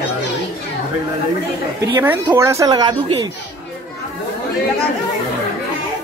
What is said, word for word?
प्रिया बहन थोड़ा सा लगा दूं कि